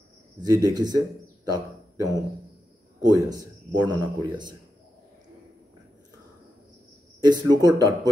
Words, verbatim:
যি দেখিছে তাক তেওঁ কৈ আছে, বৰ্ণনা কৰি আছে। এই শ্লোকৰ তাৎপৰ্য